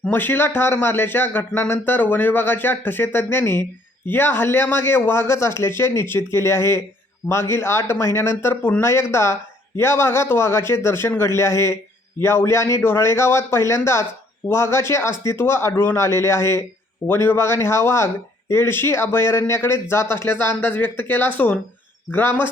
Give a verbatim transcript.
म्हशीला ठार मारल्याच्या घटनानंतर वनविभागाच्या ठसेतज्ञांनी या हल्ल्यामागे वाघच असल्याचे निश्चित केले आहे। मागील आठ महिन्यानंतर पुन्हा एकदा या भागात वाघाचे दर्शन घडले आहे। यावली आणि डोराळे गावात पहिल्यांदाच वाघाचे अस्तित्व आढळून आलेले आहे। वनविभागाने हा वाघ येडशी अभयारण्याकडे जात असल्याचा अंदाज व्यक्त केला असून ग्रामस्थ